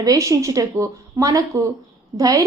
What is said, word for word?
ప్రవేశించుటకు మనకు ధైర్యం